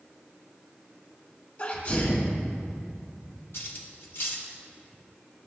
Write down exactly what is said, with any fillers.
(no speech)